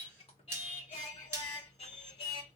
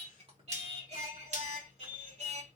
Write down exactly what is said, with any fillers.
(no speech)